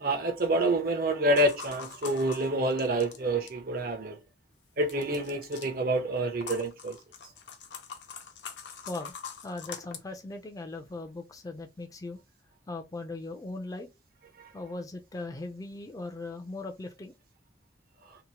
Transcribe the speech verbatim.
Uh, it's about a woman who would get a chance to live all the lives uh, she could have lived. It really makes you think about uh, regret and choices. Wow, uh, that sounds fascinating. I love uh, books uh, that makes you uh, ponder your own life. Uh, was it uh, heavy or uh, more uplifting?